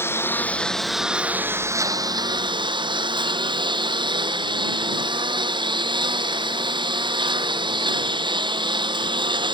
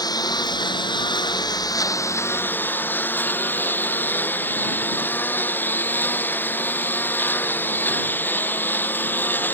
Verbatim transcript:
(no speech)